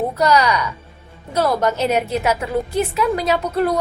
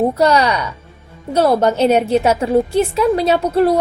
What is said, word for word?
Buka. Gelombang energi tak terlukiskan menyapu keluar.